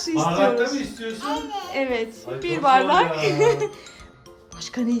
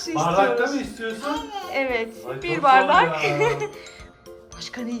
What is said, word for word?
Bardakta mı istiyorsun? Evet. Ay, bir bardak. Başka ne